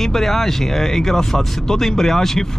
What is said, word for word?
Embreagem, é engraçado, se toda embreagem for